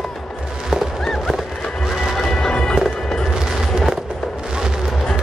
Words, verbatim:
(no speech)